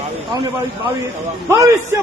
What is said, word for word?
पावणे बावीस बावीस बावीसशे